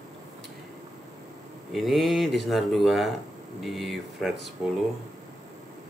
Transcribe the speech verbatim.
Ini di senar dua di fret sepuluh.